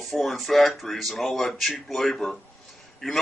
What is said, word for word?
foreign factories and all that cheap labor.